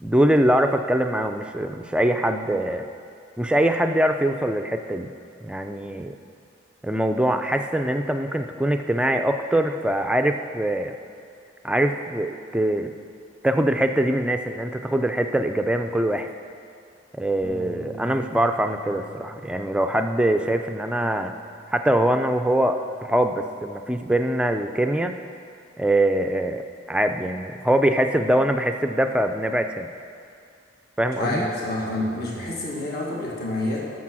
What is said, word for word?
دول اللي اعرف اتكلم معاهم، مش مش اي حد مش اي حد يعرف يوصل للحته دي. يعني الموضوع حاسس ان انت ممكن تكون اجتماعي اكتر، فعارف عارف تاخد الحته دي من الناس، ان انت تاخد الحته الايجابيه من كل واحد. انا مش بعرف اعمل كده الصراحه. يعني لو حد شايف ان انا حتى لو هو انا وهو صحاب بس مفيش بينا الكيمياء، عاب يعني هو بيحس بده وانا بحس بده، فبنبعد سنة. فاهم قصدي؟ عارف، انا أنا مش بحس ان هي علاقه بالاجتماعيات